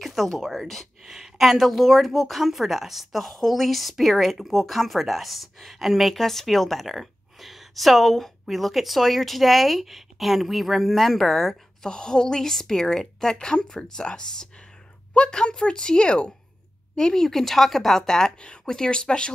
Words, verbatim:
the Lord, and the Lord will comfort us. The Holy Spirit will comfort us and make us feel better. So we look at Sawyer today, and we remember the Holy Spirit that comforts us. What comforts you? Maybe you can talk about that with your special